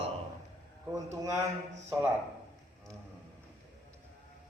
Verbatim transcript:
Keuntungan sholat.